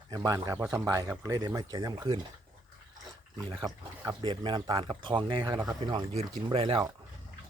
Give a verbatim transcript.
แม่บ้านครับเพราะสบายครับเลยได้มาเกี่ยวย่ำขึ้นนี่แหละครับอัปเดตแม่น้ำตาลกับทองง่ายครับเราครับพี่น้องยืนกินไม่ได้แล้ว